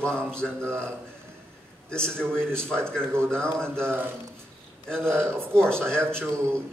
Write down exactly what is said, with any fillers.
bombs, and uh, this is the way this fight is going to go down. And uh, and uh, of course, I have to.